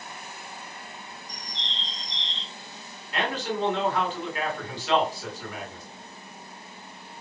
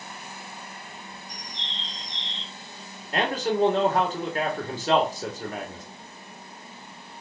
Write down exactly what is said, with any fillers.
Anderson will know how to look after himself, said Sir Magnus.